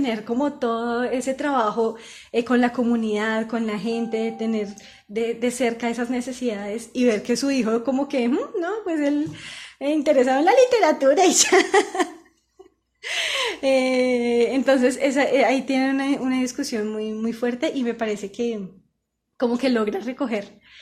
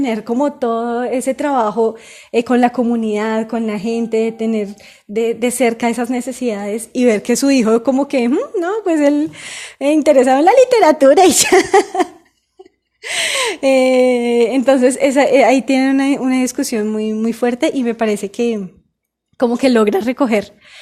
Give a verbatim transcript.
tener como todo ese trabajo eh, con la comunidad, con la gente, de tener de, de cerca esas necesidades y ver que su hijo como que, no, pues él eh, interesado en la literatura y ya. eh, entonces esa, eh, ahí tienen una, una discusión muy, muy fuerte y me parece que como que logra recoger